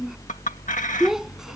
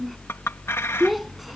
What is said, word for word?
Nick.